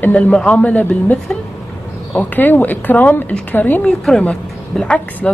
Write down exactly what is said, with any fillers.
ان المعاملة بالمثل اوكي، واكرام الكريم يكرمك، بالعكس